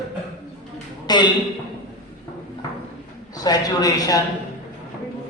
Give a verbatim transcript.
till saturation